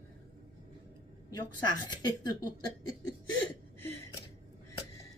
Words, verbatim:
ยกสากให้ดู